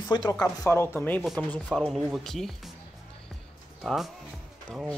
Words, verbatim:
Foi trocado o farol também, botamos um farol novo aqui, tá? Então,